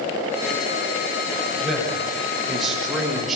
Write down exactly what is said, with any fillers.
That is strange.